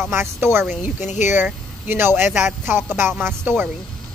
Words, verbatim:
my story. You can hear, you know, as I talk about my story.